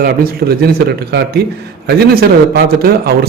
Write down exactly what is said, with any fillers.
அப்படின்னு சொல்லிட்டு ரஜினி சார்கிட்ட காட்டி ரஜினி சார் அதை பார்த்துட்டு அவர்